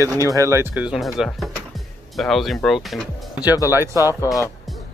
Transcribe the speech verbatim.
The new headlights because this one has a the housing broken. Once you have the lights off, uh,